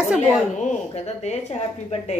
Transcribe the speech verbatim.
ऐसे बोल कहता दे हैप्पी बर्थडे